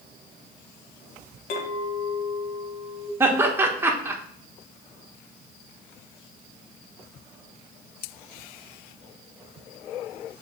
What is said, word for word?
(no speech)